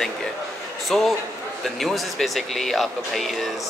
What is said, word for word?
देंगे. So the news is basically आपका भाई is